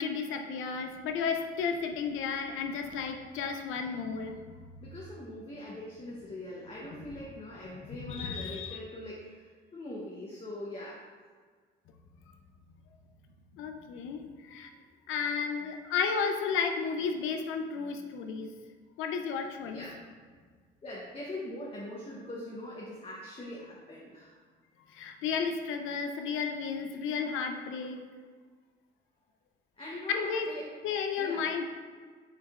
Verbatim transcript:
disappears, but you are still sitting there and just like, just one more. Because the movie addiction is real. I do feel like, you know, everyone is addicted to like the movie. So yeah. Okay. And I also like movies based on true stories. What is your choice? Yeah. Yeah, they feel more emotional because you know it is actually happened. Real struggles, real wins, real heartbreak. And you And know, they they stay in your yeah. mind